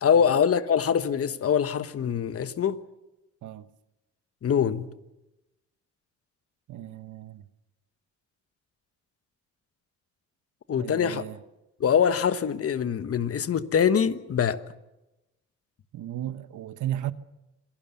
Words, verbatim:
أو أقول لك أول حرف من اسم أول حرف من اسمه. اه. نون. آه، وتاني ح... آه، وأول حرف من إيه من من اسمه التاني باء. نور وتاني حرف.